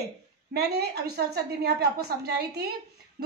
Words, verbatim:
मैंने अभी सरसत दिन यहाँ पे आपको समझाई थी।